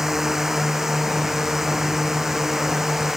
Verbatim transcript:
(no speech)